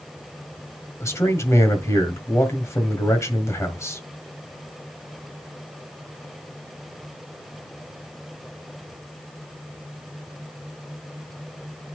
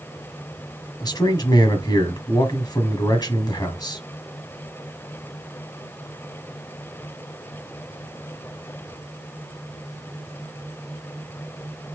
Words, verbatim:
A strange man appeared, walking from the direction of the house.